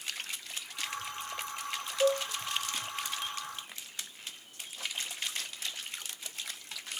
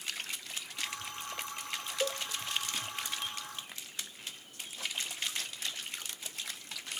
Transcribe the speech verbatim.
(no speech)